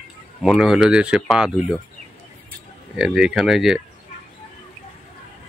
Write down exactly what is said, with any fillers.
মনে হলো যে সে পা ধুইল। এই যে এখানে যে